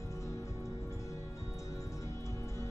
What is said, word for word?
(no speech)